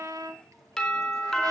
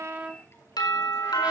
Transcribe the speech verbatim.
(no speech)